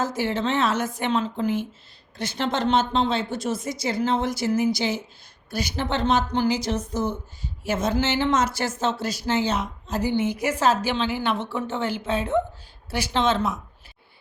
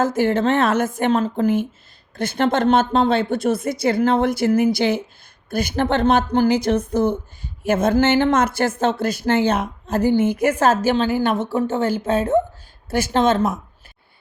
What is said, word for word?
తీయడమే ఆలస్యం అనుకుని కృష్ణ పరమాత్మ వైపు చూసి చిరునవ్వులు చిందించే కృష్ణ పరమాత్ముని చూస్తూ, ఎవరినైనా మార్చేస్తావు కృష్ణయ్య, అది నీకే సాధ్యమని నవ్వుకుంటూ వెళ్ళిపోయాడు కృష్ణవర్మ.